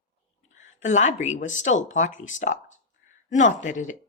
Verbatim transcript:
The library was still partly stocked. Not that it